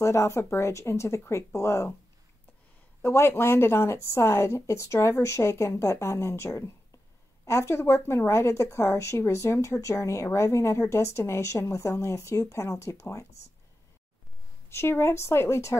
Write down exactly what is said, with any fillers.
slid off a bridge into the creek below. The White landed on its side, its driver shaken but uninjured. After the workman righted the car, she resumed her journey, arriving at her destination with only a few penalty points. She arrived slightly tardy